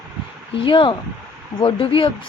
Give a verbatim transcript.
Here, what do we observe?